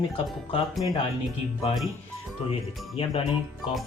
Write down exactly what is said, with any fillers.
में कप को कप में डालने की बारी। तो ये देखिए, ये आप डालेंगे कॉफ़ी